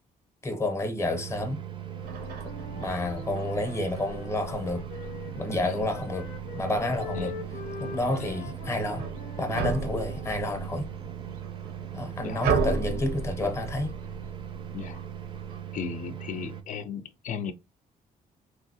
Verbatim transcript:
kêu con lấy vợ sớm, mà con lấy về mà con lo không được, bệnh vợ con lo không được, mà ba má lo không được, lúc đó thì ai lo? Ba má lớn tuổi rồi ai lo nổi. Đó, anh nói từ từ, dẫn chứng từ từ cho ba má thấy. Dạ. thì thì em em